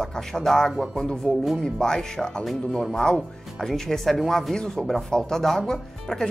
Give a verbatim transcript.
da caixa d'água. Quando o volume baixa além do normal, a gente recebe um aviso sobre a falta d'água para que a gente